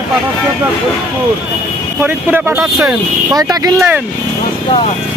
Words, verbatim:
ফরিদপুরে পাঠাচ্ছেন, কয়টা কিনলেন?